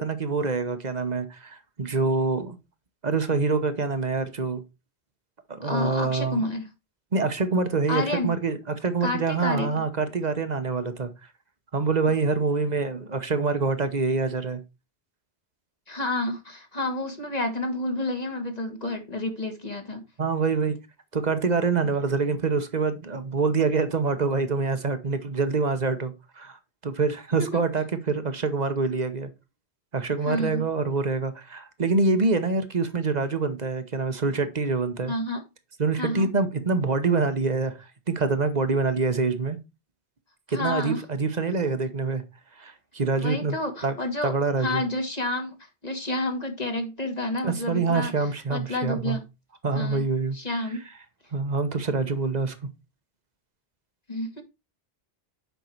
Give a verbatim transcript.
ना कि वो रहेगा, क्या नाम है, जो अरे उसका हीरो का क्या नाम है यार, जो अ, अक्षय कुमार। नहीं अक्षय कुमार तो है ही, अक्षय आर्यन। कुमार की अक्षय कुमार की जगह, कार्तिक हाँ हाँ आर्यन। हाँ, कार्तिक आर्यन आने वाला था। हम बोले भाई हर मूवी में अक्षय कुमार को हटा के यही आ जा रहा है। हाँ, हाँ, वो उसमें भी आया था ना, भूल भुलैया में भी तो उनको रिप्लेस किया था। हाँ वही वही, तो कार्तिक आर्यन आने वाला था, लेकिन फिर उसके बाद अब बोल दिया गया तुम हटो भाई, तुम यहाँ से हट निकलो जल्दी, वहां से हटो। तो फिर उसको हटा के फिर अक्षय कुमार को ही लिया गया। अक्षय कुमार रहेगा हाँ, और वो रहेगा। लेकिन ये भी है ना यार कि उसमें जो राजू बनता है, क्या नाम है, सुनील शेट्टी जो बनता है, हाँ, हाँ, सुनील हाँ, शेट्टी हाँ, इतना इतना बॉडी बना लिया है, इतनी खतरनाक बॉडी बना लिया है इस एज में। कितना अजीब हाँ, अजीब सा नहीं लगेगा देखने में कि राजू वही इतना तो। और तग, जो तगड़ा राजू। हाँ, जो श्याम जो श्याम का कैरेक्टर था ना, मतलब सॉरी, हाँ इतना श्याम श्याम पतला श्याम, हाँ दुबला। हाँ हाँ, हाँ, वही वही। श्याम। हाँ हम तुझसे राजू बोल रहे हैं उसको।